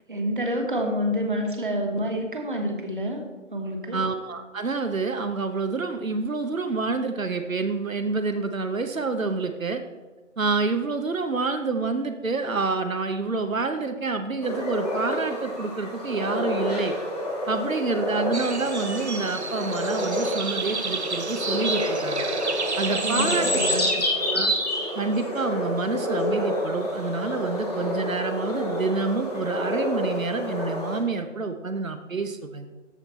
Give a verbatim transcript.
எந்த அளவுக்கு அவங்க வந்து மனசுல ஒரு மாரி இறுக்கமா இருக்குல்ல, அவங்களுக்கு? ஆமா. அதாவது அவங்க அவ்வளோ தூரம் இவ்ளோ தூரம் வாழ்ந்திருக்காங்க. இப்ப எண் எண்பது, எண்பத்தி நாலு வயசாகுது அவங்களுக்கு. ஆ இவ்ளோ தூரம் வாழ்ந்து வந்துட்டு, ஆ நான் இவ்ளோ வாழ்ந்திருக்கேன் அப்படிங்கிறதுக்கு ஒரு பாராட்டு குடுக்குறதுக்கு யாரும் இல்லை. அப்படிங்கிறது அதனால தான் வந்து இந்த அப்பா, அம்மாலாம் வந்து சொன்னதையே திருப்பி திருப்பி சொல்லிக்கிட்டு இருக்காங்க. அந்த பாராட்டு கண்டிப்பாங்க. கிடைச்சிச்சுன்னா, கண்டிப்பா அவங்க மனசு அமைதிப்படும். அதனால வந்து கொஞ்ச நேரமாவது தினமும் ஒரு அரை மணி நேரம் என்னுடைய மாமியார் கூட உட்காந்து நான் பேசுவேங்க.